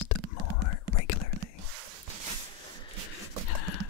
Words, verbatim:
more regularly.